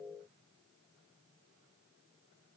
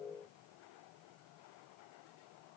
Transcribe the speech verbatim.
(no speech)